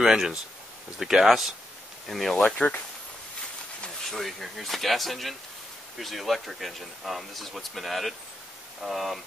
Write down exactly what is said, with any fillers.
Two engines. There's the gas and the electric. I'll show you here. Here's the gas engine. Here's the electric engine. Um, this is what's been added. Um,